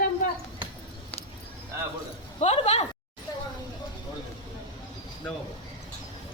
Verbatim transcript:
போடுவா